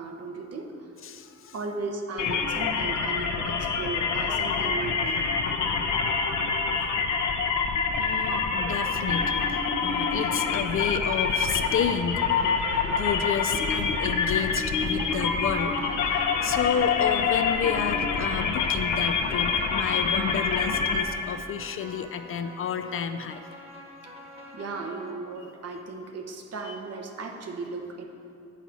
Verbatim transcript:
don't you think? Always I want something I need to explore or something new to learn. Uh, definitely. Uh, it's a way of staying curious and engaged with the world. So, uh, when we are uh, booking that trip, my wanderlust is officially at an all time high. Yeah, you know what? I think it's time. Let's actually look it